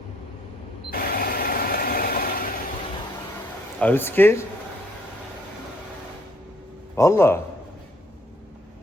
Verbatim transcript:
Are you scared? Valla.